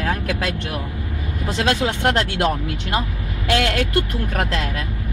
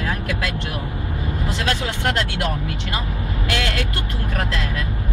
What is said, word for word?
anche peggio, tipo se vai sulla strada di Donnici, no? È, è tutto un cratere.